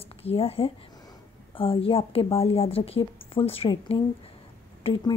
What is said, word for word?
किया है। ये आपके बाल याद रखिए फुल स्ट्रेटनिंग ट्रीटमेंट